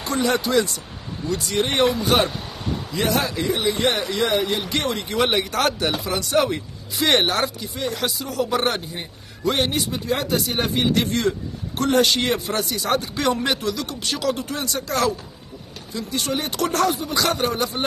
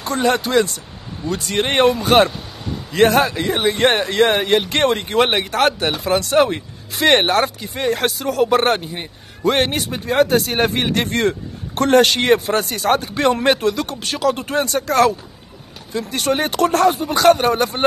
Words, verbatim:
كلها توانسه وجزيريه ومغاربه. يا يا يا يا القاوري كي ولا يتعدى الفرنساوي فيل، عرفت كيفاه يحس روحه براني هنا، وهي نسبه طبيعتها سي لا فيل دي فيو، كلها شياب فرنسيس، عندك بيهم ماتوا ذوكم باش يقعدوا توانسه كاهو، فهمتني شو؟ تقول نحوسوا بالخضره ولا في